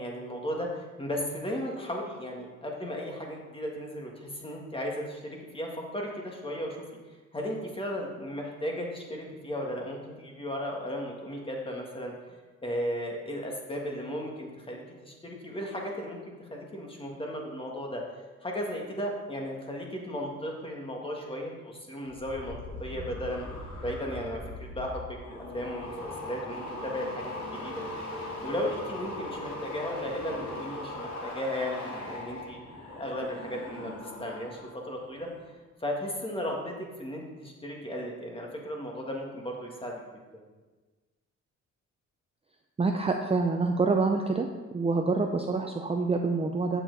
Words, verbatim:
يعني الموضوع ده بس دايمًا حاولي يعني قبل ما أي حاجة جديدة تنزل وتحسي إن أنتِ عايزة تشتركي فيها، فكّري كده شوية وشوفي هل أنتِ فعلًا محتاجة تشتركي فيها والّا لأ. ممكن تجيبي ورقة وقلم وتقومي كاتبة مثلًا آآ إيه الأسباب اللي ممكن تخلّيكِ تشتركي، وإيه الحاجات اللي ممكن تخلّيكِ مش مهتمة بالموضوع ده. حاجة زي كده يعني هتخلّيكِ تمنطقي الموضوع شوية، تبُصّي له من زاوية منطقية بدلًا بعيدًا يعني عن فكرة بقى حُبِّك للأفلام والمسلسلات وإن أنتِ تتابعي الحاجات الجديدة. ولو لقيتِ إن أنتِ مش محتاجاها غالبًا بتكوني مش محتاجاها يعني لإن أنتِ أغلب الحاجات اللي ما بتستعمليهاش لفترة طويلة، فهتحسي إن رغبتِك في إن أنتِ تشتركي قَلِّت. يعني على فكرة الموضوع ده ممكن برضه يساعدِك جدًا. معاك حق فعلًا، أنا هاجرّب أعمل كده، وهاجرّب أصارح صحابي بقى بالموضوع ده.